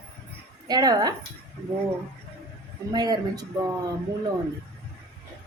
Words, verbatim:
ఏడవా? ఓ అమ్మాయి గారు మంచి బా మూడ్లో ఉంది.